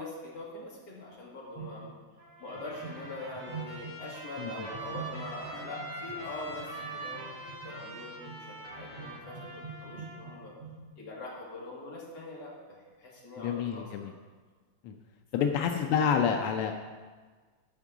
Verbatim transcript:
كده وفي ناس كده عشان برضه ما ما اقدرش ان انا يعني اشمل او إمم. او اجمع لا في اه ناس كده تقاليدهم بشكل حياتهم ما ينفعش ما يحاولوش ان هم يجرحوا غيرهم وناس تانية لا بحس ان هي جميل، جميل. متناسقة. إمم. طب أنت حاسس بقى على على